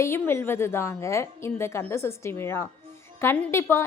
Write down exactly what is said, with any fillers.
வெல்வது தாங்க இந்த கந்த சஷ்டி விழா. கண்டிப்பாக